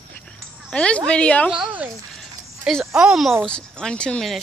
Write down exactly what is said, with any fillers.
And this video is almost on two minutes.